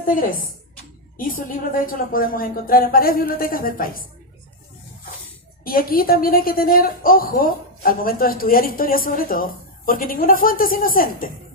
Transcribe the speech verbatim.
Segres. Y sus libros, de hecho, los podemos encontrar en varias bibliotecas del país. Y aquí también hay que tener ojo, al momento de estudiar historia sobre todo, porque ninguna fuente es inocente.